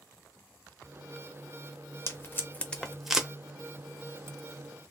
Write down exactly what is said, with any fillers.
(no speech)